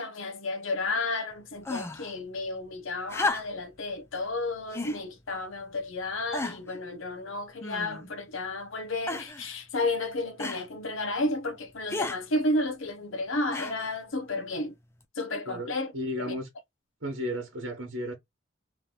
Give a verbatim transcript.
me hacía llorar, sentía que me humillaba delante de todos, me quitaba mi autoridad y bueno, yo no quería por allá volver sabiendo que le tenía que entregar a ella, porque con los demás jefes a los que les entregaba era súper bien, súper completo. Claro, y digamos, consideras, o sea, considera